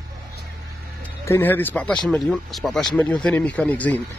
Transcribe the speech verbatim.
كاين هذه سبعطاش مليون، سبعطاش مليون ثاني ميكانيك زين.